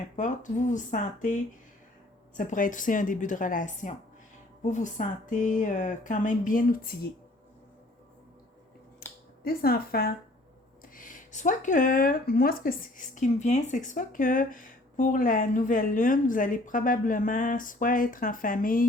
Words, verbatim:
importe, vous vous sentez, ça pourrait être aussi un début de relation, vous vous sentez euh, quand même bien outillé. Des enfants. Soit que, moi, ce, que, ce qui me vient, c'est que soit que pour la nouvelle lune, vous allez probablement soit être en famille,